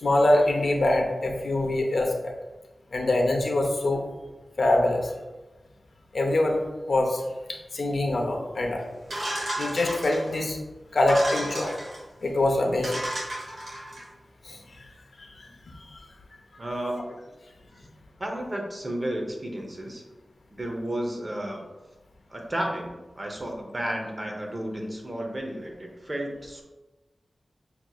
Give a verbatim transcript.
smaller indie band a few years back, and the energy was so fabulous. Everyone was singing along, and you just felt this collective joy. It was amazing. Uh, I've had similar experiences. There was uh, a time I saw a band I adored in small venue, and it felt